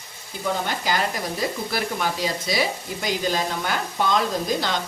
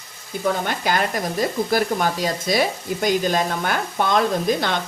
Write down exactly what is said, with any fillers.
இப்போ நம்ம கேரட்டை வந்து குக்கருக்கு மாற்றியாச்சு. இப்போ இதில் நம்ம பால் வந்து நான்